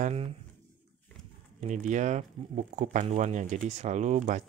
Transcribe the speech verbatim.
Dan ini dia buku panduannya, jadi selalu baca